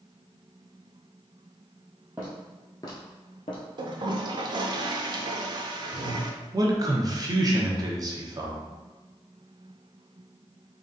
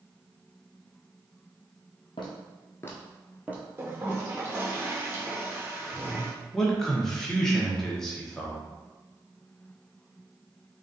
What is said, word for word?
What confusion it is, he thought.